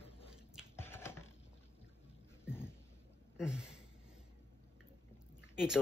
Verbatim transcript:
It's